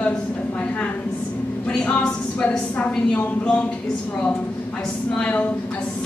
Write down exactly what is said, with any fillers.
both of my hands. When he asks where the Sauvignon Blanc is from, I smile as